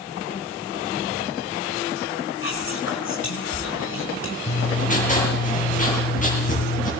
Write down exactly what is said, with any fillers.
A sequence to find.